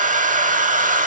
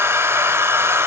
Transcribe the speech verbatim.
(no speech)